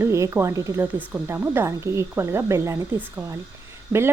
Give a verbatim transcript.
ఏ క్వాంటిటీలో తీసుకుంటామో దానికి ఈక్వల్గా బెల్లాన్ని తీసుకోవాలి. బెల్లం